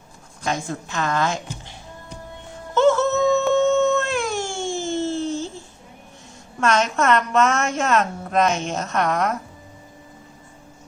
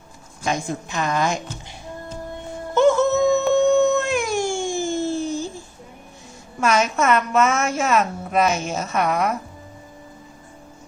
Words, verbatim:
ใบสุดท้ายโอ้โหหมายความว่าอย่างไรอะคะ